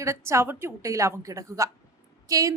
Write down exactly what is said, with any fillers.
ചവറ്റുകുട്ടയിലാവും കിടക്കുക. കേന്ദ്ര